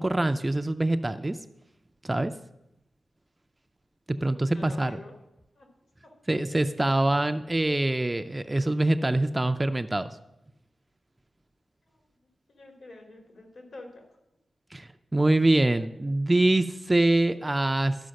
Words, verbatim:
rancios esos vegetales, ¿sabes? De pronto se pasaron. Se, se estaban, eh, esos vegetales estaban fermentados. Muy bien. Dice así.